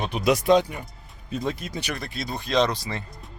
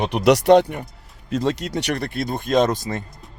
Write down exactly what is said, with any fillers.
Тут достатньо. Підлокітничок такий двохярусний.